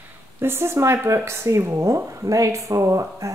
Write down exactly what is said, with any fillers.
This is my book Seawall, made for uh,